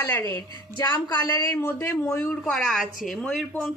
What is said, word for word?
কালারের জাম কালারের মধ্যে ময়ূর করা আছে, ময়ূরপঙ্খী